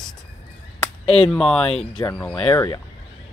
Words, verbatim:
in my general area.